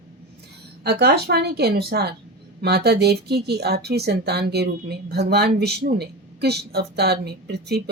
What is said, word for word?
आकाशवाणी के अनुसार माता देवकी की आठवीं संतान के रूप में भगवान विष्णु ने कृष्ण अवतार में पृथ्वी पर